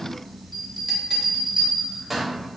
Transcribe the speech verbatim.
(no speech)